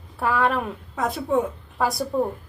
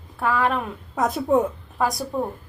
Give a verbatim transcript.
కారం, పసుపు పసుపు